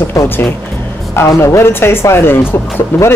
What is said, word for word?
protein. I don't know what it tastes like and what it